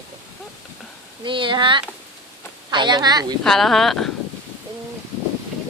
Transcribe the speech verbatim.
นี่นะฮะถ่ายยังฮะถ่ายแล้วฮะ